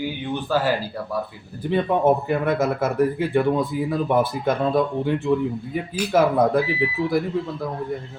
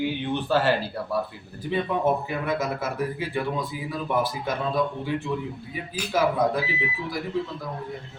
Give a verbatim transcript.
Use ਤਾਂ ਹੈ ਨਹੀਂਗਾ ਬਾਹਰ ਫੀਲਡ ਦੇ। ਜਿਵੇਂ ਆਪਾਂ ਆਫ ਕੈਮਰਾ ਗੱਲ ਕਰਦੇ ਸੀ ਕਿ ਜਦੋਂ ਅਸੀਂ ਇਹਨਾਂ ਨੂੰ ਵਾਪਸੀ ਕਰਨਾ ਤਾਂ ਉਦੋਂ ਹੀ ਚੋਰੀ ਹੁੰਦੀ ਹੈ, ਕੀ ਕਾਰਨ ਲੱਗਦਾ ਕਿ ਵਿੱਚੋਂ ਤਾਂ ਨਹੀਂ ਕੋਈ ਬੰਦਾ ਹੋ ਗਿਆ ਹੈਗਾ?